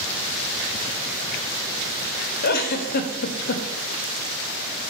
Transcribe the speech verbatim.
(no speech)